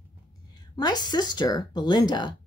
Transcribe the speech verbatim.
My sister, Belinda,